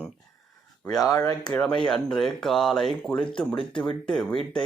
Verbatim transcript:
வியாழக்கிழமை அன்று காலை குளித்து முடித்துவிட்டு வீட்டை